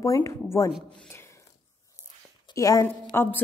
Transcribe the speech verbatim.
point one. And observe